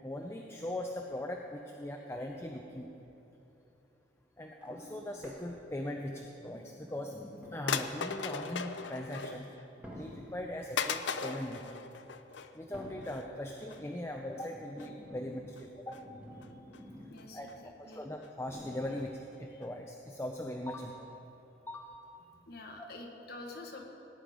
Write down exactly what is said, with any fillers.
only it shows the product which we are currently looking, and also the secure payment which it provides, because uh, during the online transaction we required a secure payment method. Without it, uh, trusting any uh, website will be very much difficult. Yes, And exactly. also the fast delivery which it provides is also very much important. Yeah, it also